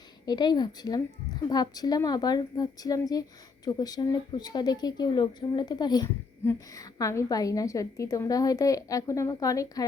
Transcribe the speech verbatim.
এটাই ভাবছিলাম ভাবছিলাম আবার ভাবছিলাম যে চোখের সামনে ফুচকা দেখে কেউ লোভ সামলাতে পারে? আমি পারি না সত্যি। তোমরা হয়তো এখন আমাকে অনেক খারাপ